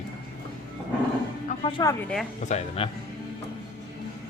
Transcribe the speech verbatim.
เอาเขาชอบอยู่เด้เขาใส่ใช่ไหม